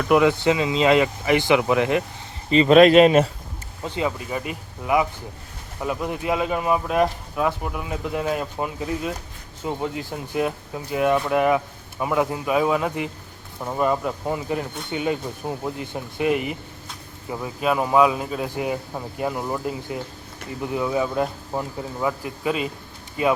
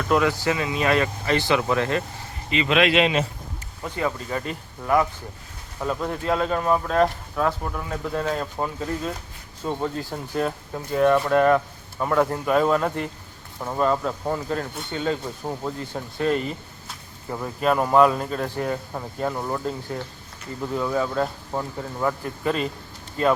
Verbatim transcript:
Storage છે ને ત્યાં એક આઈસર ભરે છે, એ ભરાઈ જાય ને પછી આપણી ગાડી લાગશે. એટલે પછી ત્યાં લગનમાં આપણે ટ્રાન્સપોર્ટરને બધાને અહીંયા ફોન કરી જોઈએ શું પોઝિશન છે, કેમ કે આપણે હમણાંથી તો આવ્યા નથી, પણ હવે આપણે ફોન કરીને પૂછી લઈ ભાઈ શું પોઝિશન છે એ, કે ભાઈ ક્યાંનો માલ નીકળે છે અને ક્યાંનું લોડિંગ છે, એ બધું હવે આપણે ફોન કરીને વાતચીત કરી ક્યાં